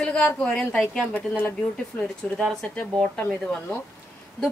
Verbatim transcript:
ചുരിദാർക്ക് വരെയും തയ്ക്കാൻ പറ്റുന്ന നല്ല ബ്യൂട്ടിഫുൾ ഒരു ചുരിദാർ സെറ്റ്. ബോട്ടം ഇത് വന്നു.